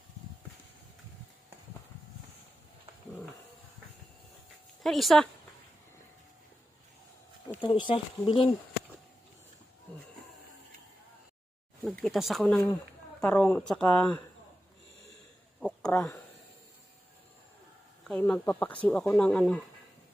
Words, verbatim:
Saan isa? Itong isa, bilin. Nagpitas ako ng tarong at saka okra. Kaya magpapaksiw ako ng ano,